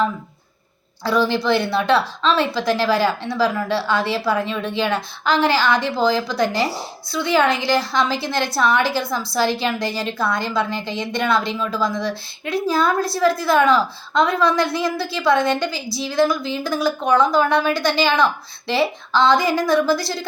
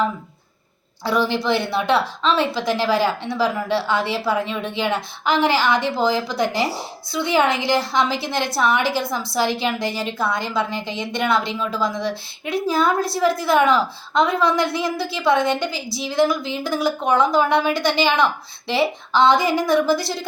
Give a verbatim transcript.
റൂമിൽ പോയിരുന്നു കേട്ടോ, അമ്മ ഇപ്പം തന്നെ വരാം എന്ന് പറഞ്ഞുകൊണ്ട് ആദ്യയെ പറഞ്ഞു വിടുകയാണ്. അങ്ങനെ ആദ്യം പോയപ്പോൾ തന്നെ ശ്രുതിയാണെങ്കിൽ അമ്മയ്ക്ക് നേരെ ചാടിക്കറി സംസാരിക്കാണ്ട് ഞാനൊരു കാര്യം പറഞ്ഞേക്കാം, എന്തിനാണ് അവരിങ്ങോട്ട് വന്നത്? ഇടി ഞാൻ വിളിച്ചു വരുത്തിയതാണോ? അവർ വന്നാൽ നീ എന്തൊക്കെയാണ് പറയുന്നത്? എൻ്റെ ജീവിതങ്ങൾ വീണ്ടും നിങ്ങൾ കുളം തോണ്ടാൻ വേണ്ടി തന്നെയാണോ? ദേ ആദ്യം എന്നെ നിർബന്ധിച്ചൊരു